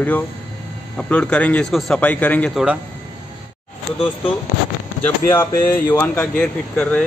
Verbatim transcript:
Video upload करेंगे, इसको सफाई करेंगे थोड़ा। तो दोस्तों, जब भी आप युवान का गियर फिट कर रहे हैं